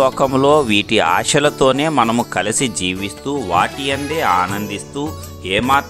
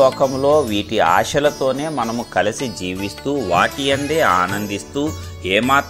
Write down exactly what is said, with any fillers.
లోకంలో వీటి ఆశలతోనే మనము కలిసి జీవిస్తూ వాటి అందే ఆనందిస్తూ ఏమాత్రం